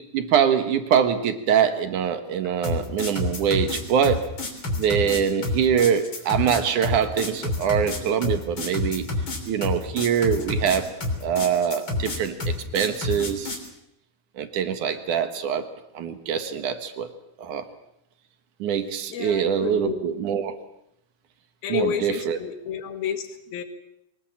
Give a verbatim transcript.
you probably you probably get that in a in a minimum wage. But then here, I'm not sure how things are in Colombia, but maybe you know here we have uh, different expenses and things like that. So I, I'm guessing that's what uh, makes Yeah. it a little bit more more Anyways, you different. said on this, the